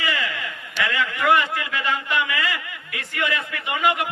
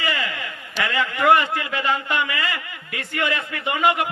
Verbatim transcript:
electro steel Vedanta में DC और SP दोनों को